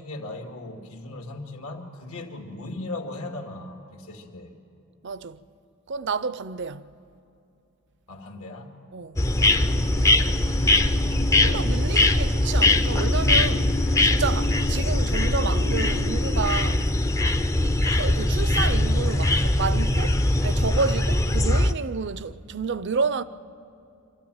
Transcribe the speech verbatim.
의 나이로 기준을 삼지만 그게 또 노인이라고 해야 되나 백 세 시대에. 맞아. 그건 나도 반대야. 아 반대야? 어. 좀더 밀리는 게 좋지 않을까? 왜냐면 진짜 지금은 점점 안 그 인구가 그 출산 인구는 막 많고 아니 적어지고 그 노인 인구는 저, 점점 늘어나.